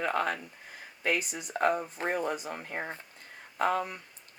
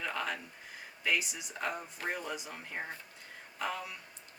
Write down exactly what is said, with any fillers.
on basis of realism here. Um,